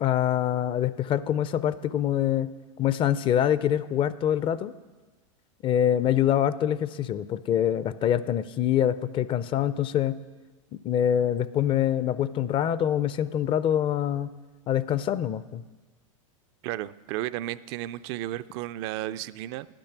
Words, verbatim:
para despejar como esa parte como de, como esa ansiedad de querer jugar todo el rato. Eh, me ha ayudado harto el ejercicio, porque gastáis harta energía después que hay cansado, entonces me- después me, me acuesto un rato o me siento un rato a, a descansar nomás, po. Claro, creo que también tiene mucho que ver con la disciplina